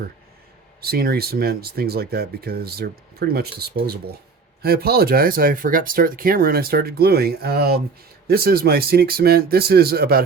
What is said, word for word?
scenery cement, things like that, because they're pretty much disposable. I apologize, I forgot to start the camera and I started gluing. Um, this is my scenic cement. This is about